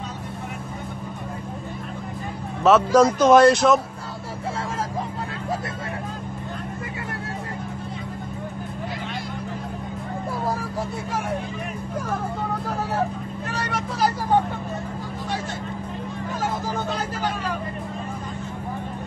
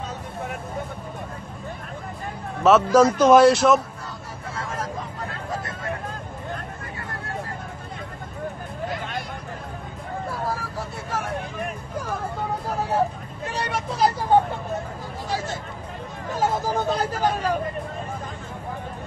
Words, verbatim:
বাদ দেন তো ভাই এসব।